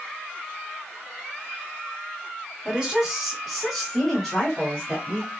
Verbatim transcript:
But it's just such scenic rifles that we